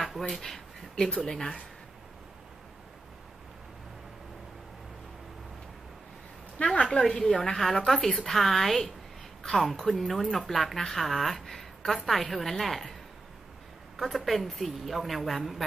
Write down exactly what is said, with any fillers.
ตักไว้ริมสุดเลยนะน่ารักเลยทีเดียวนะคะแล้วก็สีสุดท้ายของคุณนุ่นนพลักษณ์นะคะก็สไตล์เธอนั่นแหละก็จะเป็นสีออกแนวแวม